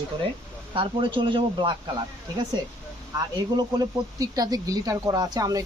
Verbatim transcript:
ভিতরে। তারপরে চলে যাব ব্ল্যাক কালার, ঠিক আছে। আর এগুলো করলে প্রত্যেকটাতে গ্লিটার করা আছে, আমরা